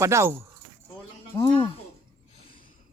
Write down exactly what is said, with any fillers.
pa daw. Oh.